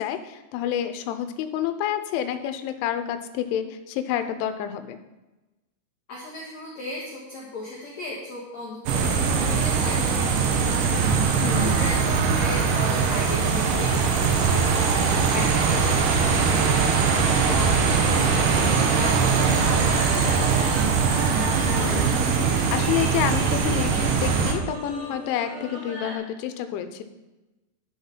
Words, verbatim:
যায়, তাহলে সহজ কি কোনো উপায় আছে? নাকি আসলে কারো কাছ থেকে শেখার একটা দরকার হবে? আসলে শুরুতে চুপচাপ বসে থেকে চোখ বন্ধ করে নিজের হাতটা অনুভব করা কিংবা ব্যায়াম করলে গলার বাইরে ঝুঁকিয়ে শ্বাস নেওয়া বা ধ্যান দিলে ধীরে ধীরে কিন্তু আত্মবিশ্বাস আর মনোযোগ বাড়তে পারে। আসলে এই যে আমি যখন YouTube দেখি তখন হয়তো এক থেকে দুই বার হয়তো চেষ্টা করেছি।